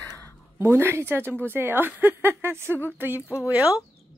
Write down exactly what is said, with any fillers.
모나리자 좀 보세요. 수국도 이쁘고요.